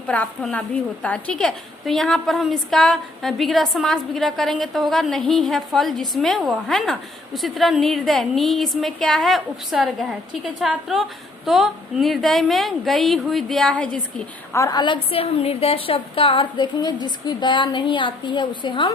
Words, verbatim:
प्राप्त होना भी होता है। ठीक है, तो यहाँ पर हम इसका विग्रह समास विग्रह करेंगे तो होगा नहीं है फल जिसमें वो, है ना। उसी तरह निर्दय, नी इसमें क्या है, उपसर्ग है। ठीक है छात्रों, तो निर्दय में गई हुई दया है जिसकी, और अलग से हम निर्दय शब्द का अर्थ देखेंगे, जिसकी दया नहीं आती है उसे हम